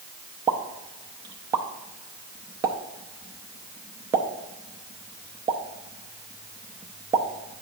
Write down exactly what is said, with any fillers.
(no speech)